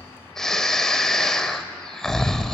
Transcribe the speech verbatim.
(no speech)